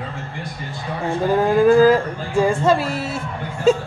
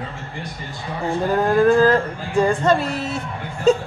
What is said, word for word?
And uh, just heavy.